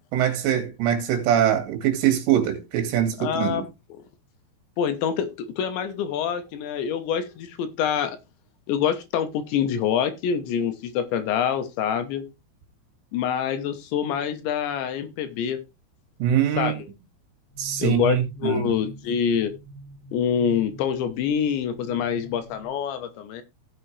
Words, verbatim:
Como é que você, como é que você tá? O que que você escuta? O que que você anda escutando? Ah, pô, então tu, tu tu é mais do rock, né? Eu gosto de escutar. Eu gosto de escutar um pouquinho de rock, de um System of a Down, sabe? Mas eu sou mais da M P B, Hum, sabe? Eu sim. gosto de um Tom Jobim, uma coisa mais bossa nova também.